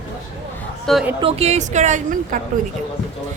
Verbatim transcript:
তো Tokyo square আসবেন, কাটটা ওইদিকে।